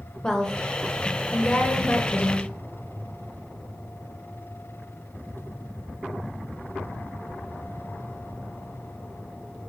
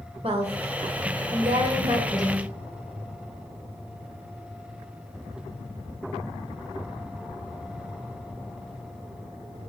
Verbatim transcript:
Well, and then Mercury.